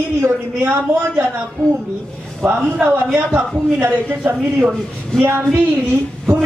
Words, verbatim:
milioni mia moja na kumi kwa muda wa miaka kumi na rejesha milioni mia mbili